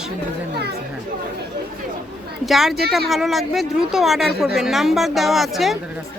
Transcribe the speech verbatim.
যার যেটা ভালো লাগবে দ্রুত অর্ডার করবেন, নাম্বার দেওয়া আছে।